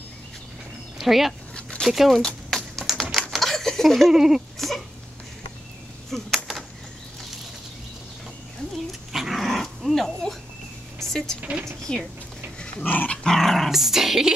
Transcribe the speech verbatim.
Hurry up. Get going. Come here. No. Sit right here. Stay.